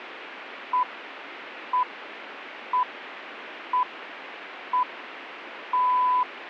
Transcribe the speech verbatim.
(no speech)